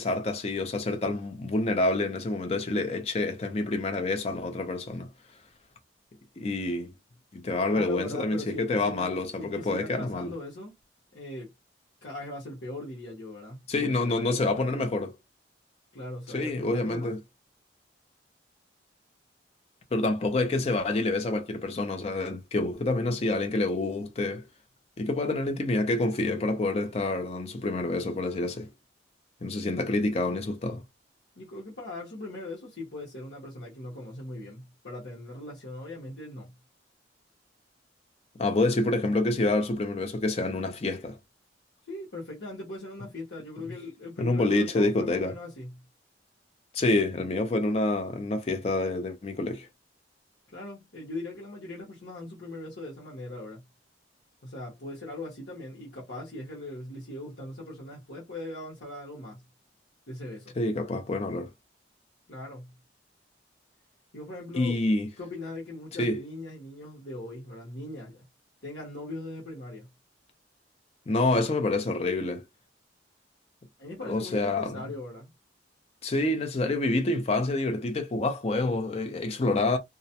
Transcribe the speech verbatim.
expresarte así, o sea, ser tan vulnerable en ese momento, decirle, "Eh, che, esta es mi primera vez a la otra persona. Y, y te va a dar No, la vergüenza verdad, también pero si es que sí, te va mal, o sea, si porque te sigue podés quedar mal. pasando eso, eh, cada vez va a ser peor, diría yo, ¿verdad? Sí, no, no, no se va a poner mejor. Claro, o sea, Sí, después va a estar obviamente. más. Pero tampoco es que se vaya y le besa a cualquier persona, o sea, que busque también así a alguien que le guste y que pueda tener la intimidad que confíe para poder estar dando su primer beso, por decir así. Que no se sienta criticado ni asustado. Yo creo que para dar su primer beso sí puede ser una persona que no conoce muy bien. Para tener una relación, obviamente no. Ah, puedo decir, por ejemplo, que si va a dar su primer beso, que sea en una fiesta, Sí, perfectamente puede ser una fiesta. Yo creo que el, el en un primero de boliche, nosotros fue más o discoteca. menos así. Sí, el mío fue en una, en una fiesta de, de mi colegio. Claro, eh, yo diría que la mayoría de las personas dan su primer beso de esa manera ahora. O sea, puede ser algo así también. Y capaz, si es que le, le sigue gustando a esa persona después, puede avanzar a algo más de ese beso. Sí, capaz pueden hablar. Claro. Yo, por ejemplo, Y ¿qué opinas de que muchas sí, niñas y niños de hoy, ¿verdad? Niñas ya, tengan novios desde primaria? no, eso me parece horrible. A mí me O parece muy sea, innecesario, ¿verdad? sí, necesario vivir tu infancia, divertirte, jugar juegos, eh, explorar.